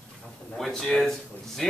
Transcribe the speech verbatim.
which is zero.